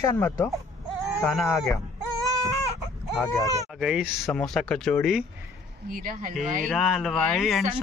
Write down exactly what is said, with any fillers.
मत दो, खाना आ गया आ गया आ गया। आ गई समोसा कचौड़ी, हीरा हलवाई हीरा हलवाई एंड